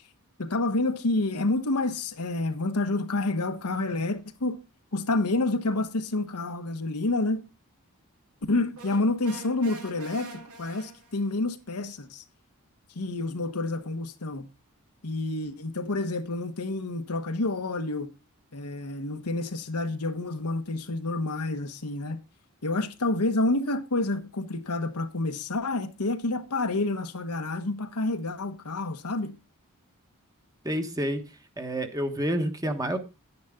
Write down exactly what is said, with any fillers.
Eu estava vendo que é muito mais é, vantajoso carregar o carro elétrico, custa menos do que abastecer um carro a gasolina, né? E a manutenção do motor elétrico parece que tem menos peças que os motores a combustão. E então, por exemplo, não tem troca de óleo, é, não tem necessidade de algumas manutenções normais, assim, né? Eu acho que talvez a única coisa complicada para começar é ter aquele aparelho na sua garagem para carregar o carro, sabe? Sei, sei. É, eu vejo que a maior